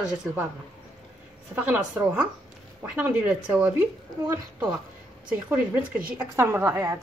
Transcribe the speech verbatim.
خرجت لبرا. صافي غنعصروها وحنا غنديروا لها التوابل وغنحطوها. تيقول لي البنات كتجي اكثر من رائعه.